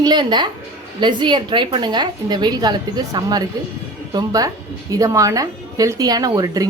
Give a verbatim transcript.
நீங்களே இந்த பிளஸியர் ட்ரை பண்ணுங்கள். இந்த வெயில் காலத்துக்கு சம்மருக்கு ரொம்ப இதமான ஹெல்த்தியான ஒரு ட்ரிங்க்.